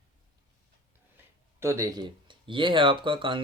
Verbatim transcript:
तो देखिए ये है आपका कांग्रेस